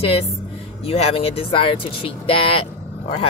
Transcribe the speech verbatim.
practice, you having a desire to treat that or have